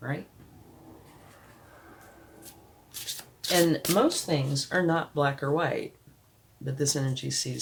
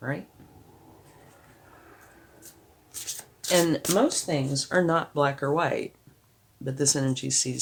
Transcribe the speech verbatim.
right? And most things are not black or white, but this energy sees